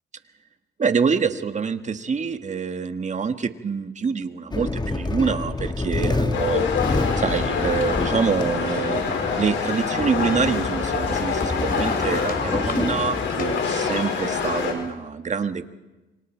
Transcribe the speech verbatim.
Beh, devo dire assolutamente sì, ehm, ne ho anche, mhmm, più di una, molte più di una, perché, ehm, sai, ehm, diciamo le tradizioni culinarie mi sono sempre sicuramente la nonna è sempre stata una grande